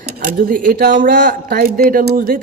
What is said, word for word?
আর যদি এটা আমরা টাইট দিই, এটা লুজ দিই,